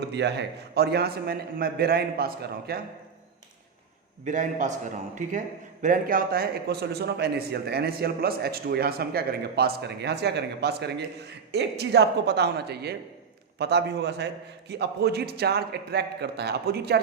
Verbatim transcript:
दिया है और यहाँ से मैंने मैं बेराइन पास कर रहा हूँ, क्या बेराइन पास कर रहा हूँ, ठीक है। बेराइन क्या होता है, aqua solution of N A C L, तो N A C L plus H two, यहाँ से हम क्या करेंगे, पास करेंगे, यहाँ से क्या करेंगे, पास करेंगे। एक चीज़ आपको पता होना चाहिए, पता भी होगा शायद, कि अपोजिट चार्ज अट्रैक्ट करता है। Opposite charge